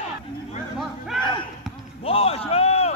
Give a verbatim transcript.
Boa, João!